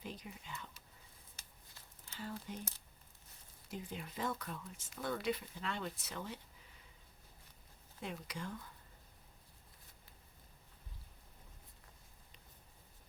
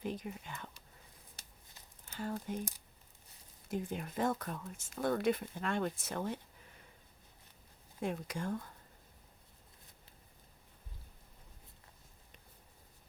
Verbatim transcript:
figure out how they do their Velcro. It's a little different than I would sew it. There we go.